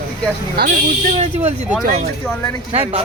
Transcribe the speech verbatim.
আমি বুঝতে পেরেছি বলছি তো অনলাইনে অনলাইনে কি